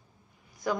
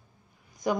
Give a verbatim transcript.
So